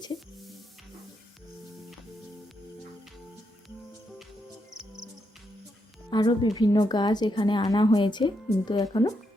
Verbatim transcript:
আরও বিভিন্ন গাছ এখানে আনা হয়েছে কিন্তু এখনও